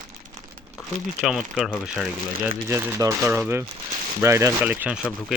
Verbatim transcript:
খুবই চমৎকার হবে শাড়িগুলো, যাদের যাদের দরকার হবে ব্রাইডাল কালেকশন সব ঢুকে